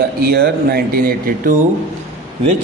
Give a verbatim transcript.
year nineteen eighty-two, which